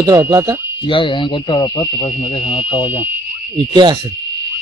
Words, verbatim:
¿Otro de plata? Ya he encontrado la plata, por eso me dejan hasta allá. ¿Y qué hacen?